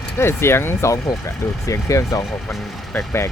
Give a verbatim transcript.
เสียงสองหกอ่ะดูเสียงเครื่องสองหกมันแปลกๆ